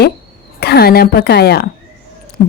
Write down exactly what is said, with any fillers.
खाना पकाया।